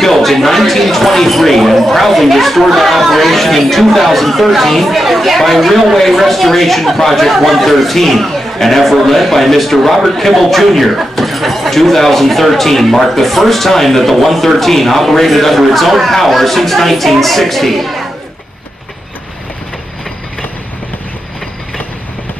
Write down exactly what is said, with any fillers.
Built in nineteen twenty-three and proudly restored to operation in two thousand thirteen by Railway Restoration Project one thirteen, an effort led by Mister Robert Kimmel Junior two thousand thirteen marked the first time that the one thirteen operated under its own power since nineteen sixty.